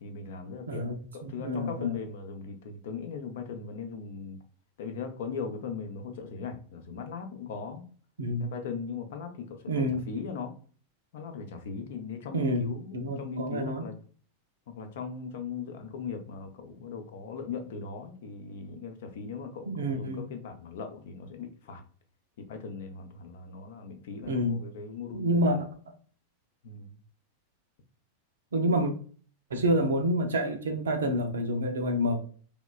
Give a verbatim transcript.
thì mình làm rất là tiện. Cộng thực ra trong các phần mềm mà dùng thì tôi, tôi nghĩ nên dùng Python và nên dùng, tại vì có nhiều cái phần mềm nó hỗ trợ xử lý ảnh, giả sử MATLAB cũng có ừ. Python, nhưng mà MATLAB thì cậu sẽ phải ừ. trả phí cho nó, MATLAB phải trả phí. Thì nếu trong nghiên cứu ừ. trong nghiên cứu hoặc là hoặc là trong trong dự án công nghiệp mà cậu bắt đầu có lợi nhuận từ đó thì những cái trả phí, nếu mà cậu ừ. dùng các phiên bản bản lậu thì nó sẽ bị phạt. Thì Python này hoàn toàn là nó là miễn phí và ừ. có cái, cái module. Nhưng mà ừ. ừ, nhưng mà ngày xưa là muốn mà chạy trên Python là phải dùng hệ điều hành màu,